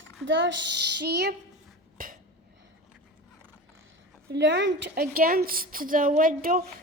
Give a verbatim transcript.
The sheep leaned against the window